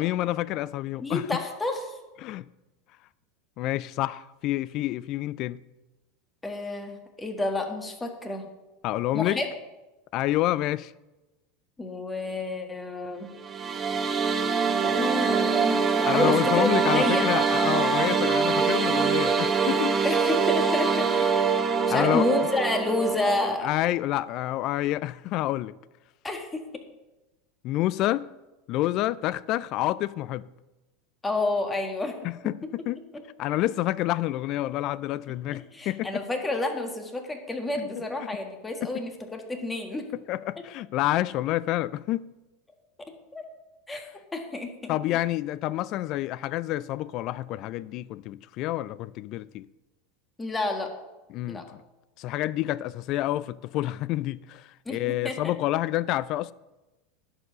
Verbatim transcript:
مين انا فاكر اساميهم. في تختخ. ماشي صح. في في في مين تاني؟ آه ايه ده، لا مش فاكرة. هقولهم لك. محب. ايوه ماشي. و انا انا بفتكر قلتهم لك على فكره. الأغنية. اه هي انا فاكرهم الاغنيه. مش انا عارف، لو موزة لوزة. ايوه لا آه، هي هقول لك. نوسة، لوزة، تختخ، عاطف، محب. اه ايوه. انا لسه فاكر لحن الاغنيه والله لحد دلوقتي في دماغي. انا فاكرة اللحن بس مش فاكرة الكلمات بصراحة، يعني كويس قوي اني افتكرت اتنين. لا عاش والله فعلا. طب يعني طب مثلا زي حاجات زي سابق ولاحق والحاجات دي كنت بتشوفيها ولا كنت كبرتي؟ لا لا امم لا. بس الحاجات دي كانت اساسيه قوي في الطفوله عندي. إيه سابق ولاحق ده انت عارفاه اصلا؟